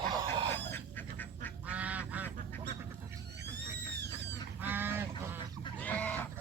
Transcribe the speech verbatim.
(no speech)